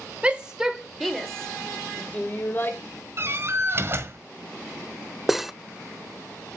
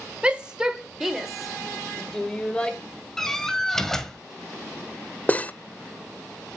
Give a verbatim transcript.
Mister Penis, do you like